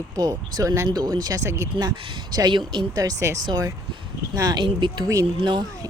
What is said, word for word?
po. So nandoon siya sa gitna. Siya yung intercessor na in between, no?